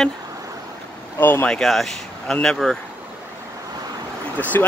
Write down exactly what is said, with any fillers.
Oh my gosh, I'll never, the suit,